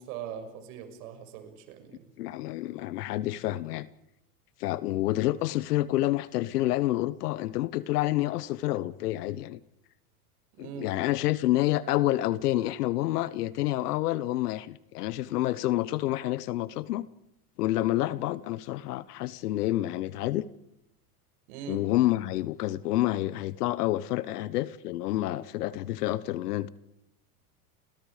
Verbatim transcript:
فظيع بصراحة سافيتش يعني. ما, ما, ما ما حدش فاهمه يعني. ف وده غير اصلا الفرقه كلها محترفين ولاعيبه من اوروبا، انت ممكن تقول عليها ان هي اصلا فرقه اوروبيه عادي يعني. امم. يعني انا شايف ان هي اول او تاني احنا وهم، يا تاني او اول هم احنا. يعني انا شايف ان هم يكسبوا ماتشاتهم واحنا نكسب ماتشاتنا. ولما نلعب بعض انا بصراحه حاسس ان يا اما هنتعادل امم. وهم هيبقوا كذا، وهم هي... هيطلعوا اول فرق اهداف، لان هم فرقه تهديفيه اكتر مننا.